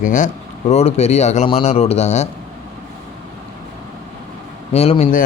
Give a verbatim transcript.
இருக்குங்க. ரோடு பெரிய அகலமான ரோடு தாங்க. மேலும் இந்த